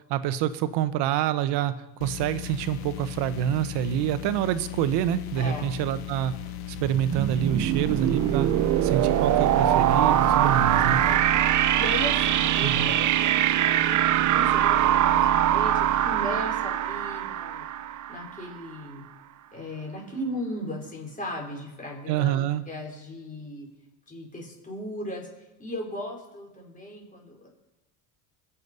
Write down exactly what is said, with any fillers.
A pessoa que for comprar, ela já consegue sentir um pouco a fragrância ali, até na hora de escolher, né, de É. repente ela tá experimentando ali os cheiros ali pra sentir qual que é o preferido e tudo mais, né. E aí, assim, eu Hum. quando uso determinados sabonetes, eu fico imersa ali na naquele, eh, naquele mundo, assim, sabe, de Aham. fragrâncias, de de texturas, e eu gosto também quando